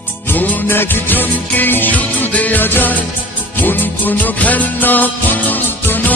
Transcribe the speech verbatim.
মন একজনকেই শুধু দেয়া যায়, মন কোনো খেলনা পুতুল তো নয়।